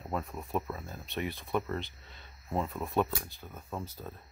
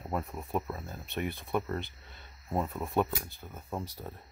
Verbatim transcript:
I went for the flipper on that. I'm so used to flippers, I went for the flipper instead of the thumb stud.